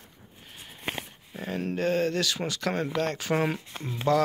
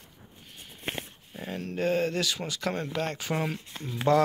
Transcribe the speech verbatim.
And uh, this one's coming back from Bob.